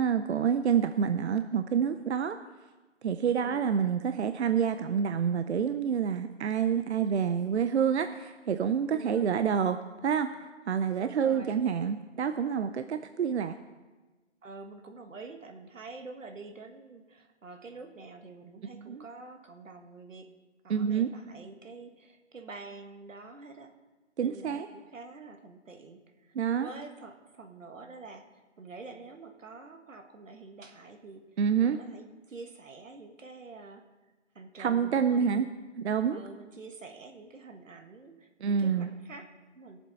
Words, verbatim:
của dân tộc mình ở một cái nước đó, thì khi đó là mình có thể tham gia cộng đồng và kiểu giống như là ai ai về quê hương á thì cũng có thể gửi đồ, phải không? Hoặc là gửi thư Rồi. chẳng hạn, đó cũng là một cái cách thức liên lạc. Ờ, mình cũng đồng ý, tại mình thấy đúng là đi đến, ờ, cái nước nào thì mình cũng thấy cũng Ừm. có cộng đồng người Việt ở Ừm ngay hứm. tại cái cái bang đó hết á, Chính nên là xác. cũng khá là thuận tiện. Đó. Với phần phần nữa đó là mình nghĩ là nếu mà có khoa học công nghệ hiện đại thì Ừm mình có hứm. thể chia sẻ những cái, ơ, hành trình Thông của tin hả? mình. Đúng. Ừ, mình chia sẻ những cái hình ảnh, những cái Ừm. khoảnh khắc của mình.